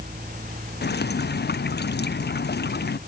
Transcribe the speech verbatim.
(no speech)